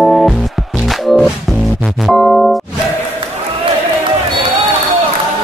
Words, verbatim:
(no speech)